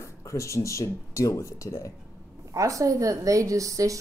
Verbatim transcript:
Christians should deal with it today? I say that they just they